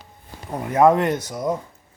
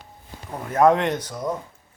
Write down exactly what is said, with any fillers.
어, 야외에서